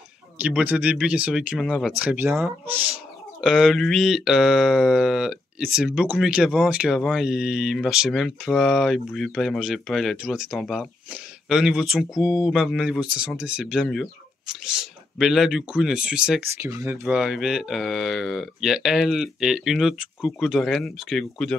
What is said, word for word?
qui boite au début, qui a survécu maintenant, va très bien. Euh, lui, euh, c'est beaucoup mieux qu'avant, parce qu'avant, il marchait même pas, il bougeait pas, il mangeait pas, il avait toujours la tête en bas. Là, au niveau de son cou, même au niveau de sa santé, c'est bien mieux. Mais là, du coup, une Sussex qui venait de voir arriver, euh, il y a elle et une autre coucou de reine, parce que les coucous de